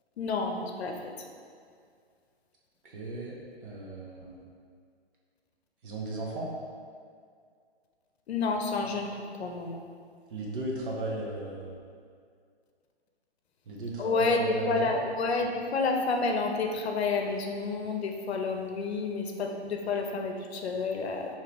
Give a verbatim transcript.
No, sprawdź. Ok. Euh... Ils ont des enfants? Non, c'est un jeune couple pour le moment. Les deux, ils travaillent. Euh... Les deux, ils travaillent. Ouais, des fois, la... ouais, des fois la femme elle est en télétravail à la maison, des fois l'homme oui, mais c'est pas des fois la femme est toute seule. euh,